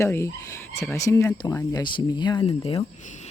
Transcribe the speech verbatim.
특별히 제가 십 년 동안 열심히 해왔는데요.